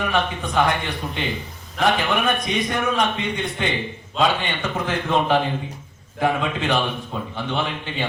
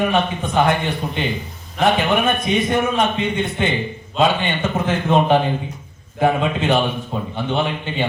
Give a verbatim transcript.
నాకు ఇంత సహాయం చేస్తుంటే నాకు ఎవరైనా చేసేవాళ్ళు నాకు పేరు తెలిస్తే వాళ్ళకి నేను ఎంత కృతజ్ఞతగా ఉంటాను అనేది దాన్ని బట్టి మీరు ఆలోచించుకోండి. అందువల్ల